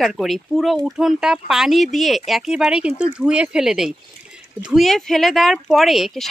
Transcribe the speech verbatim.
পরিষ্কার করি, পুরো উঠোনটা পানি দিয়ে একেবারে কিন্তু ধুয়ে ফেলে দেই। ধুয়ে ফেলে দেওয়ার পরে